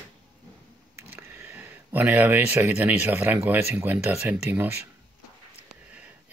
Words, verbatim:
Bueno, ya veis, aquí tenéis a franco, ¿eh? cincuenta céntimos.